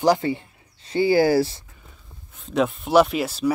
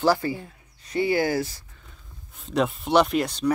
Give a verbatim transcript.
Fluffy. Yeah. She is the fluffiest